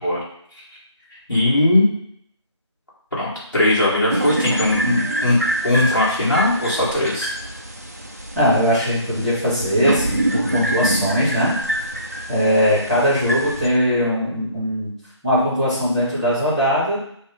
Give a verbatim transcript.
Boa. E pronto, três jogos já foi. Tem que ter um, um, um pra afinar ou só três? Ah, eu acho que a gente poderia fazer assim, por pontuações, né? É, cada jogo tem um- um- uma pontuação dentro das rodadas